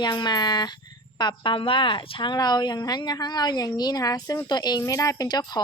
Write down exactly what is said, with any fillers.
ยังมาปรับปรามว่าช้างเราอย่างนั้นช้างเราอย่างนี้นะคะซึ่งตัวเองไม่ได้เป็นเจ้าของ